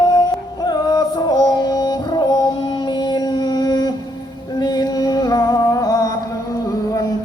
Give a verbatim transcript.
ทรงพรหมินทร์ลินลา